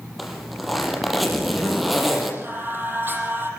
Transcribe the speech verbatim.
(no speech)